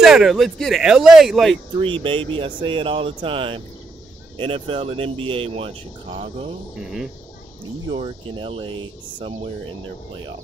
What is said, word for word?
center. Let's get it. L A, like Big three, baby. I say it all the time. N F L and N B A want Chicago, mm-hmm. New York, and L A somewhere in their playoff